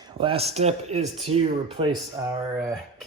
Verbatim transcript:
Last step is to replace our uh,